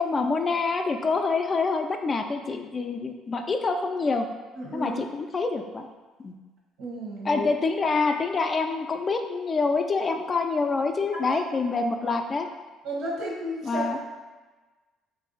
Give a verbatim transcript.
Nhưng mà Mona á thì cô hơi hơi hơi bắt nạt thôi chị, thì mà ít thôi không nhiều, Ừm, nhưng mà ừm. chị cũng thấy được vậy. Ừm, À, thì tính ra tính ra em cũng biết nhiều ấy chứ, em coi nhiều rồi ấy chứ. Đấy, tìm về một loạt đấy. Em rất thích xem Mà